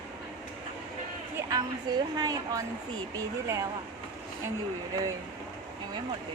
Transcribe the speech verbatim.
ที่อังซื้อให้ตอนสี่ปีที่แล้วอ่ะยังอยู่อยู่เลยยังไม่หมดเลย